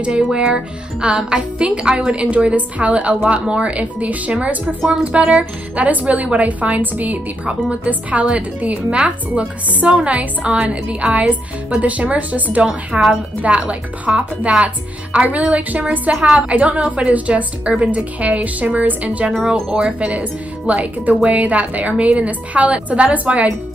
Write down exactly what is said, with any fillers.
day wear. Um, I think I would enjoy this palette a lot more if the shimmers performed better. That is really what I find to be the problem with this palette. The mattes look so nice on the eyes, but the shimmers just don't have that like pop that I really like shimmers to have. I don't know if it is just Urban Decay shimmers in general or if it is like the way that they are made in this palette. So that is why I